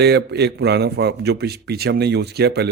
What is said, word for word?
एक पुराना जो पीछे हमने यूज़ किया पहले